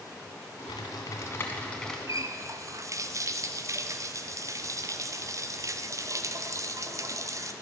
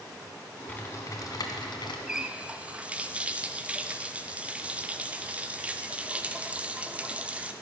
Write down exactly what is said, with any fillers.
(no speech)